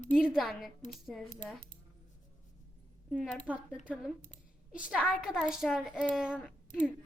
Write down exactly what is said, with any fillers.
Bir zannetmişsiniz de. Bunları patlatalım. İşte arkadaşlar e,